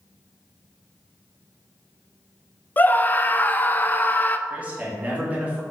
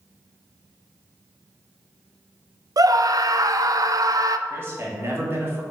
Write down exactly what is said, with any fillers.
Chris had never been afraid